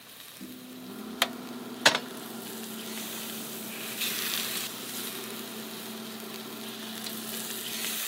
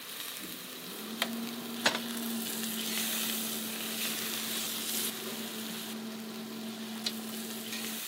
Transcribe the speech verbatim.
(no speech)